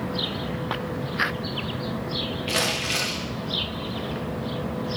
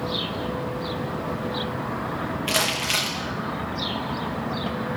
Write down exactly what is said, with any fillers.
(no speech)